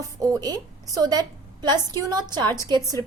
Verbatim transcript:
of O A so that plus Q naught charge gets